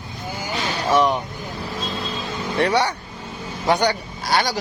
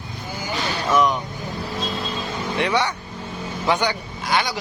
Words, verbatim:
Oh. Diba? Basta, ano,